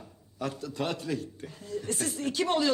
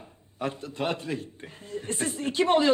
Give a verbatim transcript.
Hatta tatile gitti. Siz iki mi oluyorsunuz?